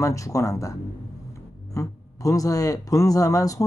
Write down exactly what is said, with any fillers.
만 주관한다. 응? 본사의 본사만 손